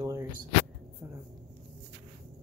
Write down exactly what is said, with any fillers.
Hilarious.